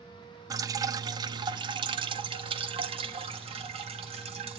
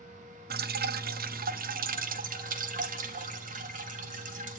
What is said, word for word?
(no speech)